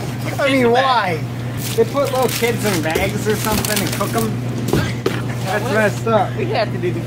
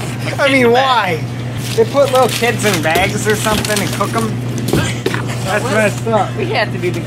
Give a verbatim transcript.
I mean, why? They put little kids in bags or something and cook them? That's messed up. We have to do the